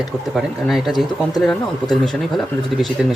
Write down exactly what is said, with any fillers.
করতে পারেন, কারণ এটা যেহেতু কম তেলে রান্না, অল্প তেল মেশানোই ভালো। আপনারা যদি বেশি তেল